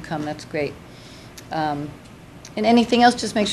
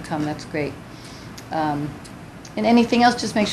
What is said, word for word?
Come, that's great. Um, and anything else, just make sure